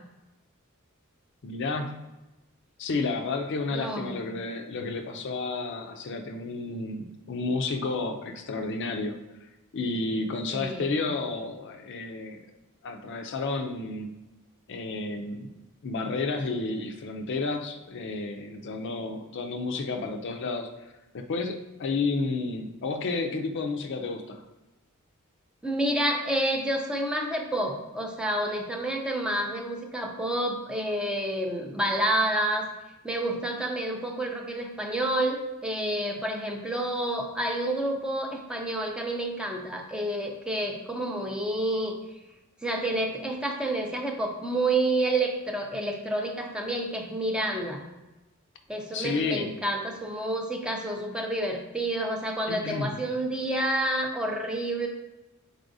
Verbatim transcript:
Mirá, sí, la verdad que una lástima lo que, No, le- lo que le pasó a, a Cerati, un, un músico extraordinario. Y con Soda sí, Stereo eh, atravesaron eh, barreras y, y fronteras, eh, dando, dando música para todos lados. Después, hay, ¿a vos qué, qué tipo de música te gusta? mira, eh, yo soy más de pop, o sea, honestamente más de música pop, eh, baladas, me gusta también un poco el rock en español, eh, por ejemplo, hay un grupo español que a mí me encanta, eh, que es como muy, o sea, tiene estas tendencias de pop muy electro, electrónicas también, que es Miranda. Eso me, me Sí, encanta su música, son súper divertidos, o sea, cuando tengo así un día horrible